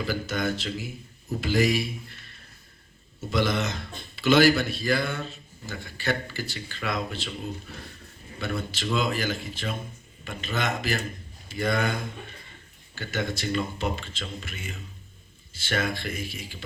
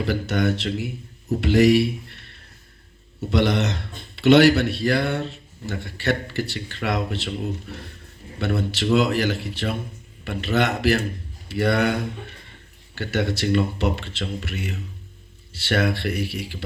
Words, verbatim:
kanta chungi ublei ubala kulai ban hiar naka ket ke ching kraw ke chung u ban wan chungo ya laki chong ban ra biang ya kata ke ching long pop ke chong brio sha ke ik ik